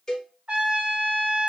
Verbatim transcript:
(no speech)